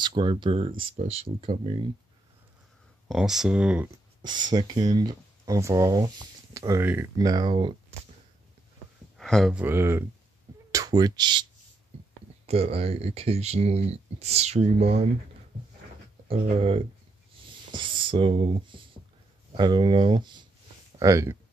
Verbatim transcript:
subscriber special coming. Also, second of all, I now have a Twitch that I occasionally stream on. Uh, so I don't know. I